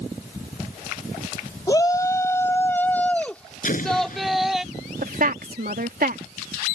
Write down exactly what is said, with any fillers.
Woo! So big! The facts, mother, facts.